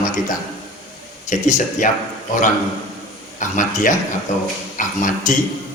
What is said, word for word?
kita. Jadi setiap orang Ahmadiyah atau Ahmadi